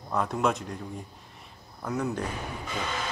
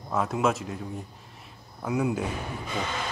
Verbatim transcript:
아 등받이 내종이 왔는데 뭐